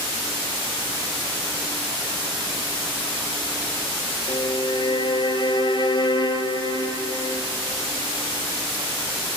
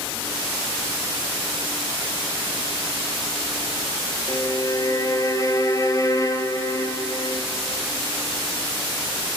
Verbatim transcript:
(no speech)